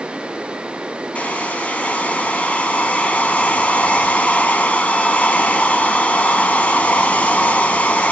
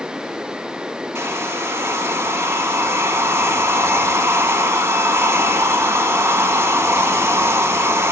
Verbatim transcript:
(no speech)